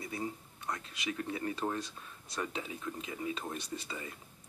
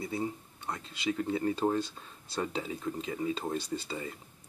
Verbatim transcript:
Anything, like she couldn't get any toys, so Daddy couldn't get any toys this day.